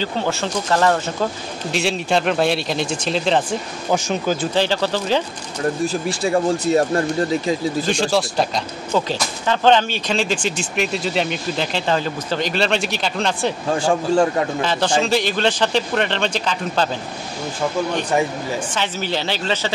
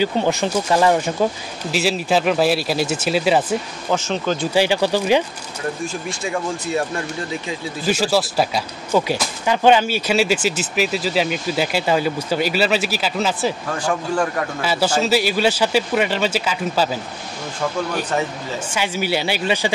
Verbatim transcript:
এরকম অসংখ্য কালার অসংখ্য ডিজাইন নিতে পারবেন ভাইয়ার এখানে যে ছেলেদের আছে অসংখ্য জুতা। এটা কত করে? এটা দুইশো বিশ টাকা বলছি, আপনার ভিডিও দেখে আসলে দুইশো দশ টাকা। ওকে, তারপর আমি এখানে দেখছি ডিসপ্লেতে যদি আমি একটু দেখাই তাহলে বুঝতে পারবো এগুলোর মাঝে কি কার্টুন আছে? হ্যাঁ, সবগুলোর কার্টুন আছে। হ্যাঁ, দর্শক বন্ধু এগুলোর সাথে পুরোটার মাঝে কার্টুন পাবেন, সকল মাল সাইজ মিলে সাইজ মিলে না এগুলোর সাথে